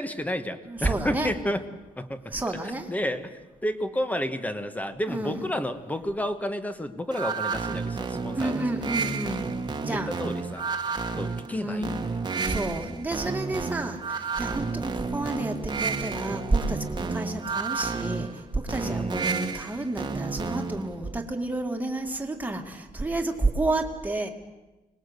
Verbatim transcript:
しかないじゃん。そうだね。そうだね。で、でここまで来たならさ、でも僕らの、うん、僕がお金出す、僕らがお金出すんじゃなくて、スポンサーが出す。じゃあ言った通りさ、そう行けばいい。そうで、それでさ、いや本当にここまでやってくれたら僕たちこの会社買うし、僕たちはこれ買うんだったらその後もうお宅にいろいろお願いするから、とりあえずここはって